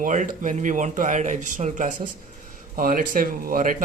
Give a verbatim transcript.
involved when we want to add additional classes. Uh, let's say uh, right now